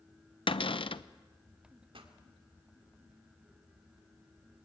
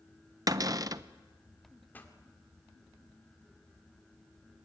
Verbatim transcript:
(no speech)